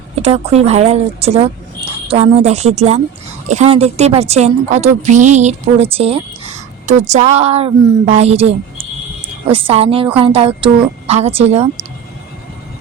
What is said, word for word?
এটা খুবই ভাইরাল হচ্ছিল, তো আমিও দেখিয়ে দিলাম। এখানে দেখতেই পাচ্ছেন কত ভিড় পড়েছে, তো যাওয়ার বাইরে ওই সানের ওখানে তাও একটু ফাঁকা ছিল।